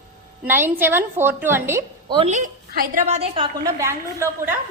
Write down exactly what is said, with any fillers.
Nine seven four two అండి. Only హైదరాబాదే కాకుండా బెంగళూరులో కూడా